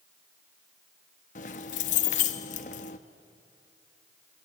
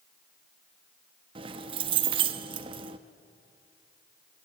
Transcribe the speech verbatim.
(no speech)